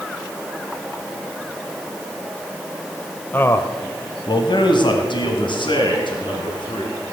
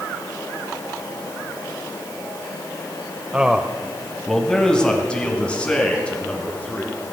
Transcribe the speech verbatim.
Ah, well, there's a deal to say to number three.